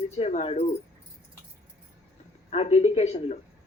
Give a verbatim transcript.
పిలిచేవాడు ఆ డెడికేషన్లో.